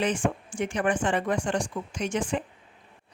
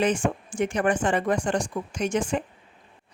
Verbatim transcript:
લઈશું, જેથી આપણા સરગવા સરસ કૂક થઈ જશે.